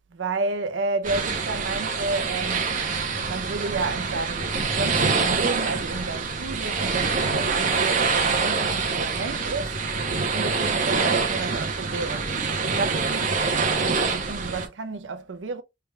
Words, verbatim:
weil äh, der Richter meinte, ähm, man würde ja in seinem Leben, also in seinem Studium, in seinem Mensch ist, und das, das kann nicht auf Bewährung